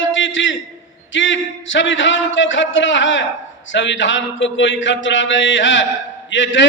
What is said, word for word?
थी कि संविधान को खतरा है, संविधान को कोई खतरा नहीं है। ये